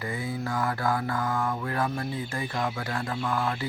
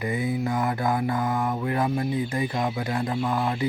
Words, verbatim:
ဒေနာဒါနာဝေရမဏိတိခာပဒံဓမ္မာတိ